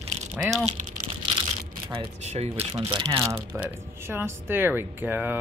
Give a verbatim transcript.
Well, try to show you which ones I have, but just, there we go.